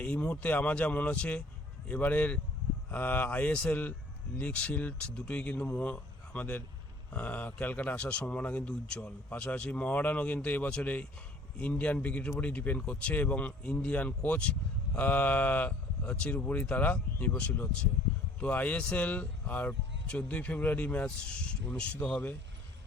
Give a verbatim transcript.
এই মুহূর্তে আমার যা মনে হচ্ছে এবারের আইএসএল লিগ শিল্ড দুটোই কিন্তু আমাদের ক্যালকাটা আসার সম্ভাবনা কিন্তু উজ্জ্বল। পাশাপাশি মহারানও কিন্তু এবছরে ইন্ডিয়ান ব্রিগেডের উপরেই ডিপেন্ড করছে এবং ইন্ডিয়ান কোচ চির উপরেই তারা নির্ভরশীল হচ্ছে। তো আইএসএল আর চোদ্দোই ফেব্রুয়ারি ম্যাচ অনুষ্ঠিত হবে।